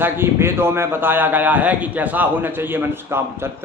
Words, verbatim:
जैसा कि वेदों में बताया गया है कि कैसा होना चाहिए मनुष्य का चरित्र।